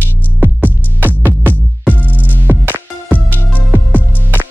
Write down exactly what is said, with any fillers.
(no speech)